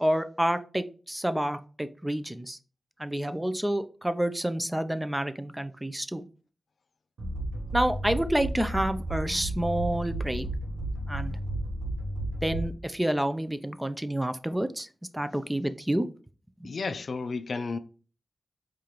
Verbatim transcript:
or Arctic, subarctic regions. And we have also covered some Southern American countries too. Now, I would like to have a small break, and then, if you allow me, we can continue afterwards. Is that okay with you? Yeah, sure, we can